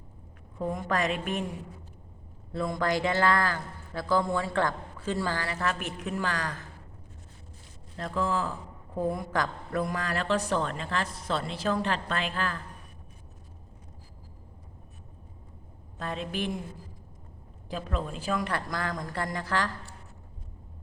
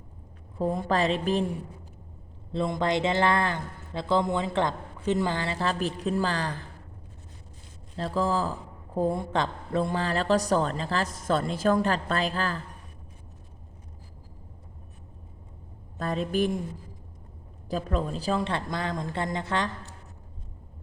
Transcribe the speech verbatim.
โค้งปลายริบบิ้นลงไปด้านล่างแล้วก็ม้วนกลับขึ้นมานะคะบิดขึ้นมาแล้วก็โค้งกลับลงมาแล้วก็สอดนะคะสอดในช่องถัดไปค่ะปลายริบบิ้นจะโผล่ในช่องถัดมาเหมือนกันนะคะ